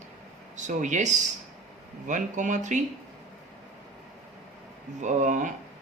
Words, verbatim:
So yes, one comma three, uh,